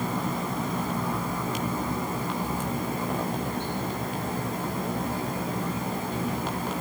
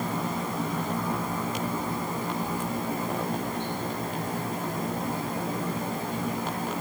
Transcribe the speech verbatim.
(no speech)